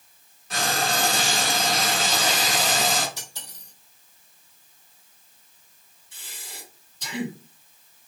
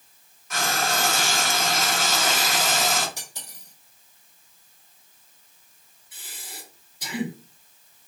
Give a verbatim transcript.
(no speech)